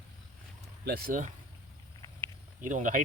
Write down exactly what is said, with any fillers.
plus இது உங்கள் height